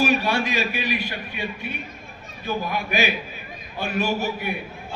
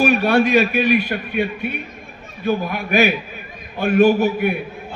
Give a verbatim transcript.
गांधी अकेली शख्सियत थी जो वहां गए और लोगों के